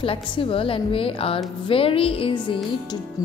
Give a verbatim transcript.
flexible and they are very easy to